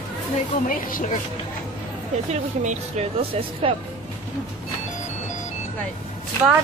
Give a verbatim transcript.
Ben ik al meegesleurd. Ja, natuurlijk word je meegesleurd. Dat is zestig gram. Nee. Zwaar.